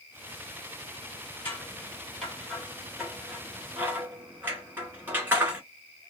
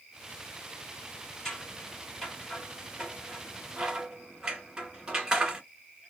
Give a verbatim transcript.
(no speech)